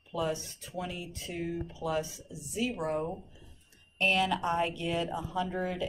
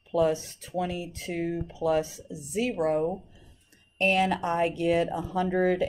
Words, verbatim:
plus twenty-two plus zero, and I get one hundred